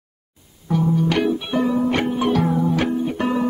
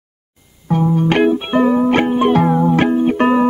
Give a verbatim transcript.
(no speech)